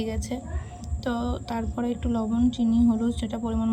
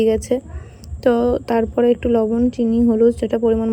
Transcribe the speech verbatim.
গেছে। তো তারপরে একটু লবণ, চিনি, হলুদ যেটা পরিমাণ